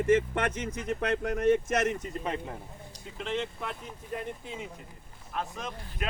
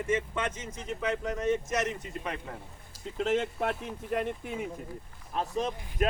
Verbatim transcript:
एक पाच इंचीची पाईपलाईन आहे, एक चार इंचीची पाईपलाईन आहे, तिकडे एक पाच इंचीची आणि तीन इंचीची, असं